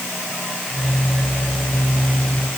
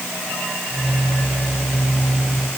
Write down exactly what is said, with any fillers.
(no speech)